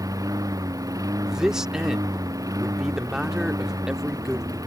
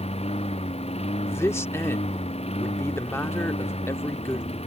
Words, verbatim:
This end would be the matter of every good